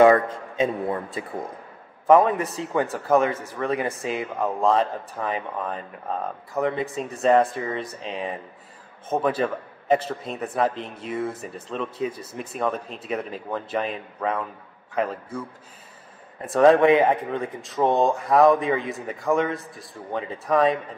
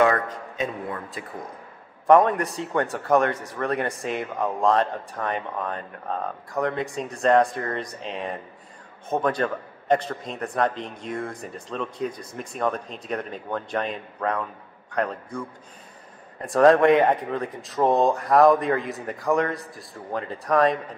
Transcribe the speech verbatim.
dark, and warm to cool. Following this sequence of colors is really going to save a lot of time on um, color mixing disasters and a whole bunch of extra paint that's not being used and just little kids just mixing all the paint together to make one giant brown pile of goop. And so that way I can really control how they are using the colors, just one at a time. And